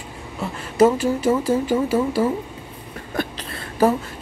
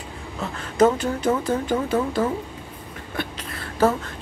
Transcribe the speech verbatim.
Oh, don't, don't, don't, don't, don't, don't, don't, don't.